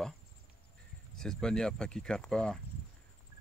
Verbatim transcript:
Sesbania pachycarpa